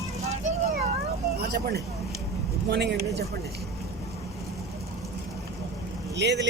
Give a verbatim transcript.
చెప్పండి. Good morning అండి, చెప్పండి. లేదు